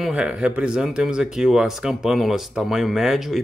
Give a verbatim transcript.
Reprisando, temos aqui as campânulas tamanho médio e